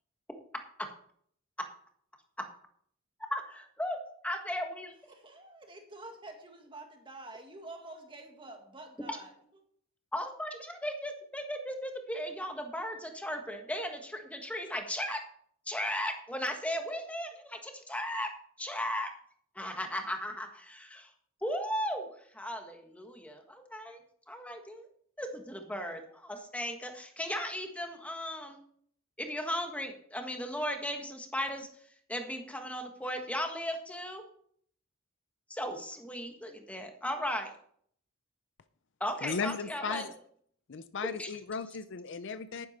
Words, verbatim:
I said we. They thought that you was about to die. You almost gave up, but God. Oh my God! They just they did just disappear. And y'all, the birds are chirping. They in the tree. The trees like chirp, chirp. When I said we live, they like chirp, chirp, chirp. Woo! Hallelujah. Okay. All right then. Listen to the birds. Oh, stanker. Can y'all eat them? Um, if you're hungry, I mean, the Lord gave you some spiders that be coming on the porch. Y'all live too? So sweet. Look at that. All right. Okay. Remember them spiders? Them spiders eat roaches and, and everything?